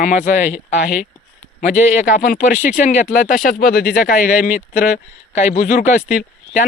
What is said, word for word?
कामाचं आहे. म्हणजे एक आपण प्रशिक्षण घेतलं तशाच पद्धतीचा काही काही मित्र काही बुजुर्ग असतील